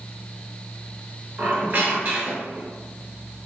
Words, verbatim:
(no speech)